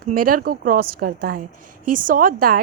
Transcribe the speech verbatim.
Mirror को cross करता है। He saw that